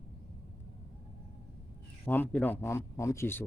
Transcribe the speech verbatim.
หอมพี่น้องหอมหอมฉี่สุ